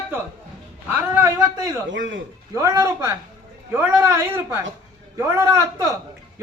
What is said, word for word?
ಆರ್ನೂರ ಐವತ್ತೈದು ಏಳ್ನೂರು ರೂಪಾಯಿ ಏಳ್ನೂರ ಐದು ರೂಪಾಯಿ ಏಳ್ನೂರ ಹತ್ತು